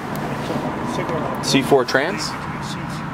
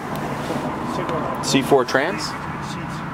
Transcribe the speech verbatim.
C four trans?